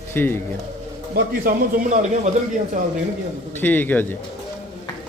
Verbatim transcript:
ਠੀਕ ਹੈ। ਬਾਕੀ ਸਾਹਮਣ ਸੁਮਣ ਵਾਲੀਆਂ ਵਧਣਗੀਆਂ, ਸਾਲ ਦੇਣਗੀਆਂ। ਠੀਕ ਹੈ ਜੀ।